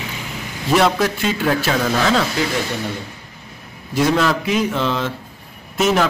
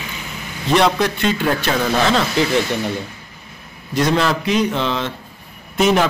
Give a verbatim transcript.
ये आपका three track channel है ना? थ्री ट्रैक चैनल है जिसमें आपकी आ, तीन